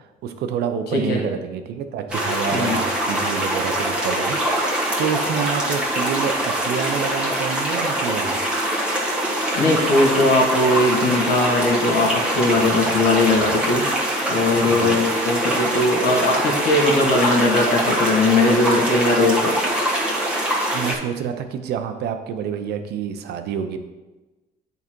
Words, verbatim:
उसको थोड़ा ओपन ठीक है। एयर कर देंगे, ठीक है, ताकि हवा बिजली वगैरह से निकल जाए। तो उसमें हम आपको तेल असलिया में लगाना रहेंगे या नकली? नहीं, फूल तो आप जिनका जैसे आप फूल वाले मछली वाले लगा सकते हो, और हो सके तो और आप किससे मतलब लगाना ज़्यादा प्रेफर करेंगे, मेरे जो के या दोस्त को? मैं सोच रहा था कि जहाँ पे आपके बड़े भैया की शादी होगी